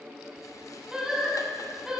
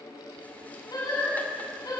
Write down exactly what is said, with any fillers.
(no speech)